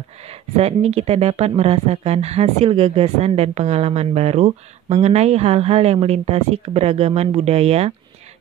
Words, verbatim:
Saat ini kita dapat merasakan hasil gagasan dan pengalaman baru mengenai hal-hal yang melintasi keberagaman budaya